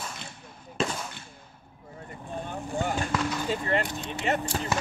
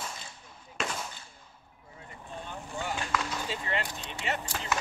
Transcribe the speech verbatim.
If you're empty, if you have to be